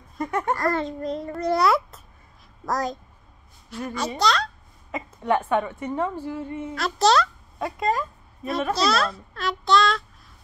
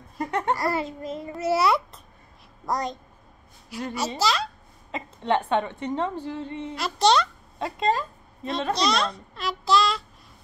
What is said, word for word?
باي. اوكي؟ لا صار وقت النوم جوري. اوكي؟ اوكي؟ يلا روحي نامي. اوكي.